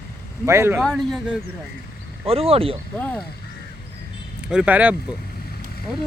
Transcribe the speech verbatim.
வயல் கேட்குறாங்க ஒரு கோடியோ ஒரு பரப்பு